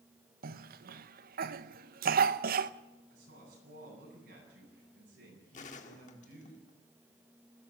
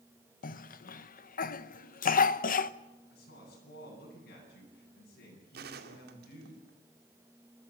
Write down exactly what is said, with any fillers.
I saw a squall looking at you and saying, "Keep it down, dude."